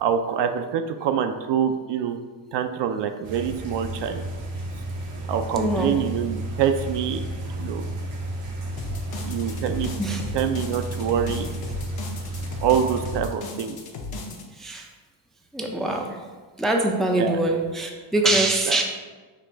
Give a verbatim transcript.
I'll, I prefer to come and throw, you know, tantrum like a very small child. I'll complain, you know, you tell me, you know, you tell me, tell me not to worry, all those type of things. Wow, that's a valid Yeah. one because